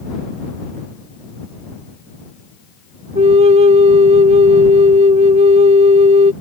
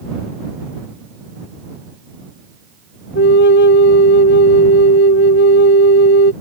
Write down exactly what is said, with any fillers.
(no speech)